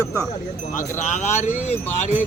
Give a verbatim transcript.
మాకు రావాలి బాడీ